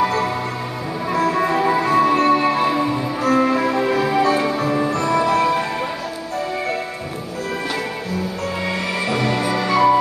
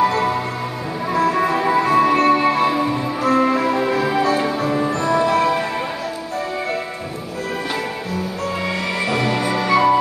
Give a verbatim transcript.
(no speech)